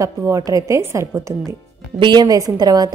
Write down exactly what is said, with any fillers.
Cup water అయితే సరిపోతుంది. బియ్యం వేసిన తర్వాత